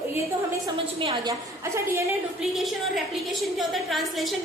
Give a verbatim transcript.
ये तो हमें समझ में आ गया। अच्छा, डीएनए डुप्लीकेशन और रेप्लिकेशन क्या होता है? ट्रांसलेशन